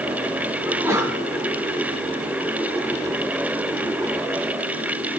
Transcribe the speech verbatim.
(no speech)